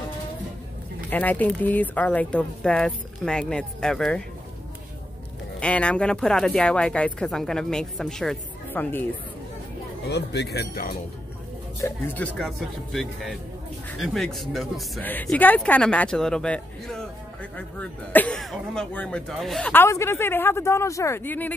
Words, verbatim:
And I think these are like the best magnets ever. And I'm gonna put out a D I Y, guys, because I'm gonna make some shirts from these. I love Big Head Donald. He's just got such a big head. It makes no sense. You guys kind of match a little bit. You know, I, I've heard that. Oh, I'm not wearing my Donald shirt. I was gonna say they have the Donald shirt. You need to